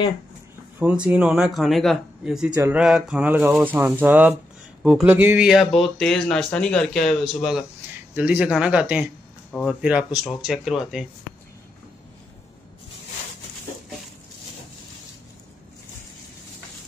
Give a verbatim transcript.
Full scene होना है खाने का। एसी चल रहा है, खाना लगाओ हसन साहब। भूख लगी हुई है बहुत तेज़, नाश्ता नहीं करके आए सुबह का। जल्दी से खाना खाते हैं और फिर आपको स्टॉक चेक करवाते हैं।